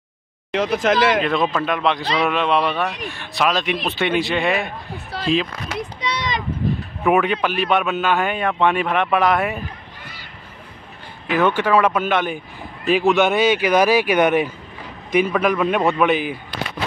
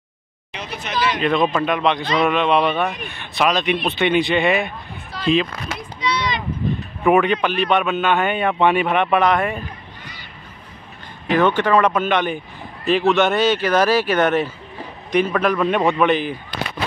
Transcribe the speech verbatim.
ये तो चले, ये देखो पंडाल बागेश्वर बाबा का साढ़े तीन पुश्ते नीचे है। ये रोड के पल्ली पार बनना है, यहाँ पानी भरा पड़ा है। ये देखो कितना बड़ा पंडाल है, एक उधर है, एक इधर है, एक इधर है, तीन पंडाल बनने बहुत बड़े ये।